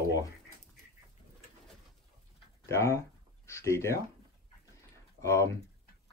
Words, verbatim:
Da steht er. Ähm,